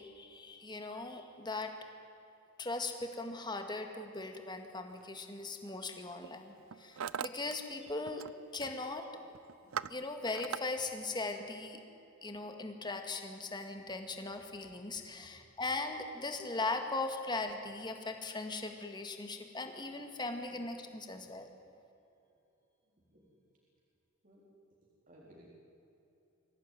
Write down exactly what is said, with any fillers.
You know that trust become harder to build when communication is mostly online, because people cannot, you know, verify sincerity, you know, interactions and intention or feelings. And this lack of clarity affect friendship, relationship, and even family connections as well.